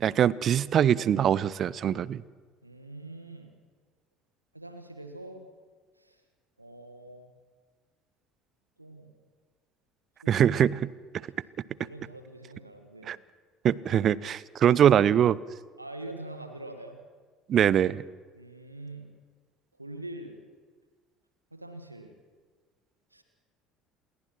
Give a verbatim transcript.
약간 비슷하게 지금 나오셨어요, 정답이. 음, 그 당시 집에서 어, 또 이런 다른 또 생각이 나는데 그런 쪽은 아니고, 아 여기서 다 만들어가네요. 네네. 음, 볼일, 화장실,